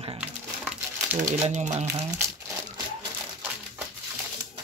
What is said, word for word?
So, ilan yung maanghang?